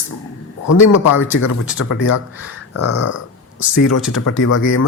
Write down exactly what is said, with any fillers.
හොඳින්ම පාවිච්චි කරපු චිත්‍රපටයක් සීරෝ චිත්‍රපටිය වගේම